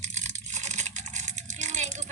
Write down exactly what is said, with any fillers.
Yang này